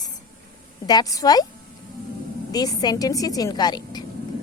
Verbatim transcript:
That's why this sentence is incorrect.